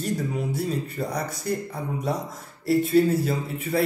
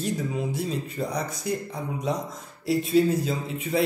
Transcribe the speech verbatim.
guides m'ont dit mais tu as accès à l'au-delà et tu es médium et tu vas